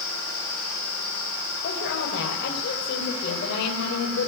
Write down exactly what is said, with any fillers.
Well, you're all that. I can't seem to feel that I am having a good